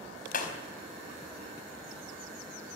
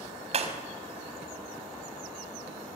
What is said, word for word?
(no speech)